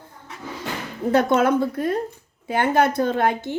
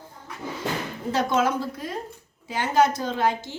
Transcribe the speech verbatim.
இந்த குழம்புக்கு தேங்காய் சோறு ஆக்கி